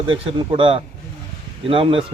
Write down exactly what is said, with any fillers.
అధ్యక్షుడిని కూడా ఇనామినేషన్